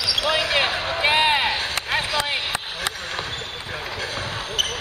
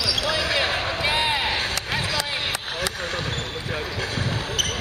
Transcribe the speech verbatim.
多一点 ，OK， nice going。